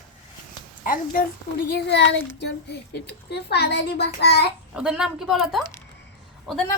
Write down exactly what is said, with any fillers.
একজন পুড়ে গেছে, আরেকজন একটু পাড়ানি বাসায়। ওদের নাম কি বলো তো? ওদের নাম